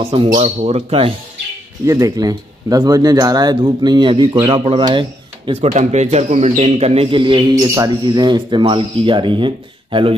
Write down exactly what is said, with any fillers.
मौसम हुआ हो रखा है, ये देख लें दस बजने जा रहा है, धूप नहीं है अभी, कोहरा पड़ रहा है। इसको टेम्परेचर को मेंटेन करने के लिए ही ये सारी चीज़ें इस्तेमाल की जा रही हैं। हेलो